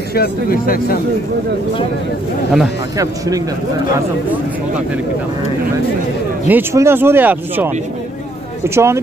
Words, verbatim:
Ana. Aka, tushuningda arzon savdo qilib ketamiz. Nech puldan so'rayapsiz uchog'ini? Uchog'ini